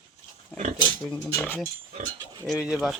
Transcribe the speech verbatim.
একটা এই যে বাচ্চা